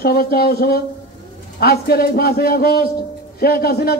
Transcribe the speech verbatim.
শুভেচ্ছা ও শুভ আজকের এই পাঁচই আগস্ট শেখ হাসিনা